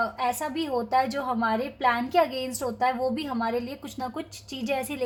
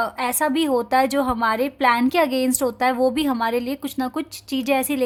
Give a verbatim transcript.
ऐसा भी होता है जो हमारे प्लान के अगेंस्ट होता है, वो भी हमारे लिए कुछ ना कुछ चीज़ें ऐसी